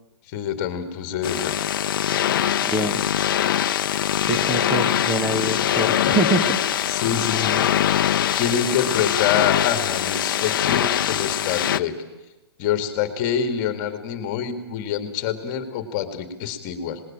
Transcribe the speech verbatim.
Sí, yo también puse esa. Bien, te toca buena dirección. Sí, sí, sí. ¿Quién interpreta a James Heckler en Star Trek? ¿George Takei, Leonard Nimoy, William Shatner o Patrick Stewart?